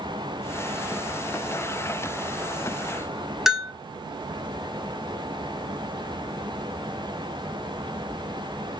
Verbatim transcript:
(no speech)